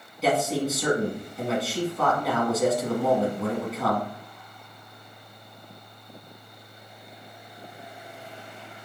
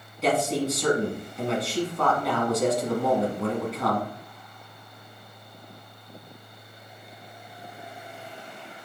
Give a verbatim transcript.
Death seemed certain, and my chief thought now was as to the moment when it would come.